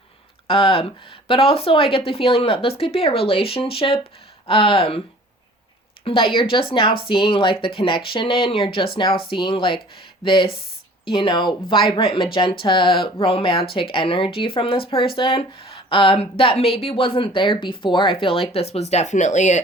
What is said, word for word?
Um, but also I get the feeling that this could be a relationship um, that you're just now seeing like the connection in. You're just now seeing like this, you know, vibrant magenta romantic energy from this person um, that maybe wasn't there before. I feel like this was definitely a,